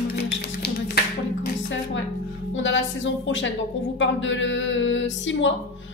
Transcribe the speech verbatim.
Qu'est-ce qu'on a dit pour les cancers? Ouais. On a la saison prochaine. Donc on vous parle de six mois.